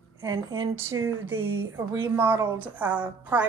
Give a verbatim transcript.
and into the remodeled uh, prime